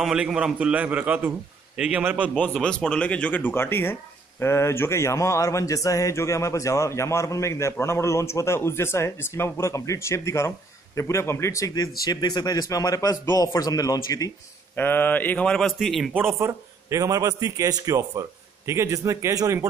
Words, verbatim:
अस्सलामुअलैकुम वरहमतुल्लाहि वबरकातुहू। एक हमारे पास बहुत ज़बरदस्त मॉडल है कि जो कि डुकाटी है, जो कि यामाहा आर वन जैसा है, जो कि हमारे पास यामाहा आर वन में एक पुराना मॉडल लॉन्च हुआ था उस जैसा है, जिसकी मैं पूरा कंप्लीट शेप दिखा रहा हूँ। ये पूरा कंप्लीट शेप देख सकते हैं, जिसमें हमारे पास दो ऑफर्स हमने लॉन्च की थी। एक हमारे पास थी इम्पोर्ट ऑफर, एक हमारे पास थी कैश की ऑफर। ठीक है, जिसमें कैश और इम्पोर्ट